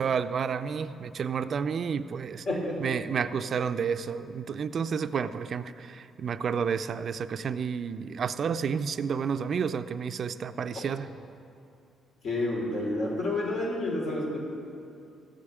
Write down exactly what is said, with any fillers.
al mar a mí, me eché el muerto a mí y pues me, me acusaron de eso. Ento- Entonces, bueno, por ejemplo, me acuerdo de esa, de esa ocasión y hasta ahora seguimos siendo buenos amigos, aunque me hizo esta apariciada. Qué brutalidad. Pero bueno, de niño no sabes.